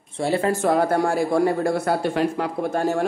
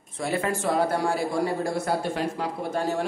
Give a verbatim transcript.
So hello friends, स्वागत है हमारे एक और नए वीडियो के साथ। तो फ्रेंड्स मैं आपको बताने वाला